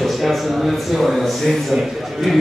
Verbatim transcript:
Scarsa illuminazione, l'assenza di